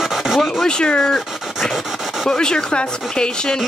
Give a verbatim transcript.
What was your what was your classification?